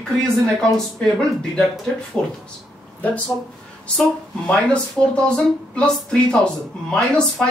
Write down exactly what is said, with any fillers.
Increase in accounts payable deducted four thousand. That's all. So minus four thousand plus three thousand minus five